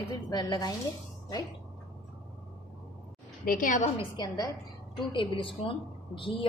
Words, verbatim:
फिर लगाएंगे, राइट। देखें अब हम इसके अंदर टू टेबल स्पून घी